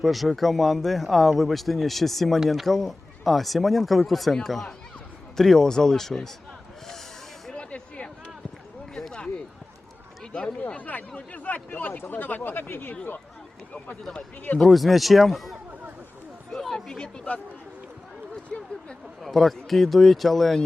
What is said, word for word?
першої команди. А, вибачте, ні, ще Симоненко. А, Симоненко і Куценко. Тріо залишилось. Бруй з м'ячем. Прокидують, але ні.